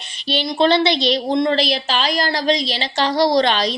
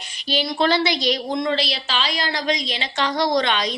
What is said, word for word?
என் குழந்தையே, உன்னுடைய தாயானவள் எனக்காக ஒரு